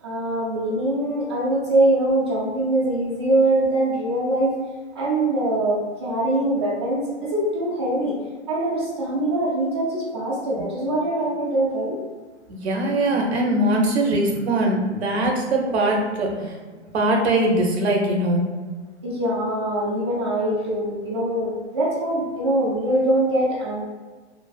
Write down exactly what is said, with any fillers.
Uh, meaning, I would say, you know, jumping is easier than real life, and uh, carrying weapons isn't too heavy, and our stamina recharges faster. That is what you're trying to tell, right? Yeah, yeah, and monster respawn. That's the part part I dislike, you know. Yeah, even I too. You know, let's hope, you know, we don't get